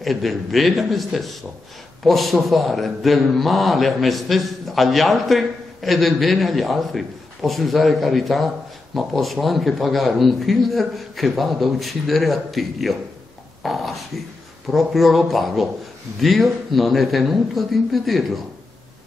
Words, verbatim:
e del bene a me stesso. Posso fare del male a me stesso, agli altri e del bene agli altri. Posso usare carità, ma posso anche pagare un killer che vada a uccidere Attilio. Ah sì, proprio lo pago. Dio non è tenuto ad impedirlo.